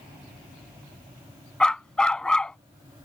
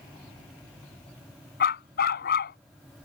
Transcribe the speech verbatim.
(no speech)